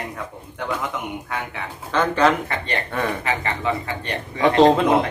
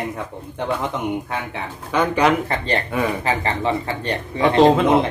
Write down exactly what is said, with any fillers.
ครับผมแต่ว่าเขาต้องผ่านการผ่านการคัดแยกผ่านการร่อนคัดแยกเอาตัวมันออก